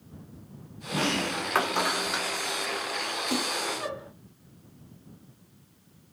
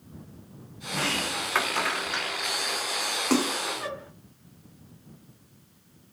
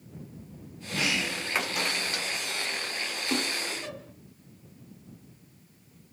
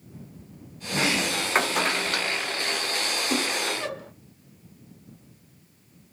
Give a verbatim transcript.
(no speech)